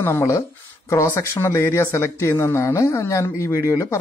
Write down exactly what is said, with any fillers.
നമ്മൾ cross sectional area select ചെയ്യുന്നതെന്നാണ് ഞാൻ ഈ വീഡിയോയിൽ